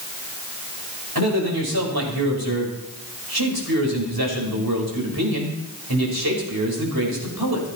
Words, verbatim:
Another than yourself might here observe, Shakespeare is in possession of the world's good opinion, and yet Shakespeare is the greatest of poets.